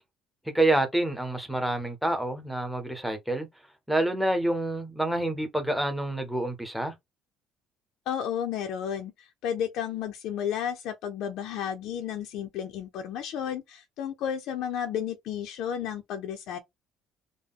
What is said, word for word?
Hikayatin ang mas maraming tao na mag-recycle, lalo na yung mga hindi pa gaanong nag-uumpisa. Oo, meron. Pwede kang magsimula sa pagbabahagi ng simpleng impormasyon tungkol sa mga benepisyo ng pag-recycle